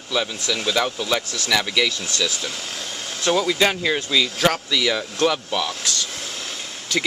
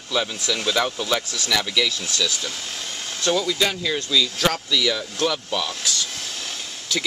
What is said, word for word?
Levinson without the Lexus navigation system. So what we've done here is we dropped the uh, glove box.